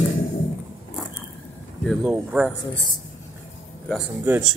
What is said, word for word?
Get a little breakfast. Got some good cheese.